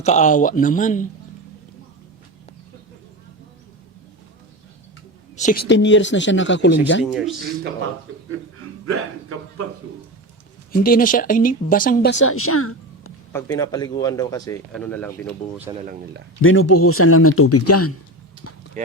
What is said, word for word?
Kaawa naman. sixteen years na siya nakakulong dyan? sixteen years. Hindi na siya, ay basang-basa siya. Pag pinapaliguan daw kasi, ano na lang, binubuhusan na lang nila. Binubuhusan lang ng tubig dyan.